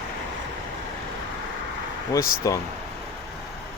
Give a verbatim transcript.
Ось стан.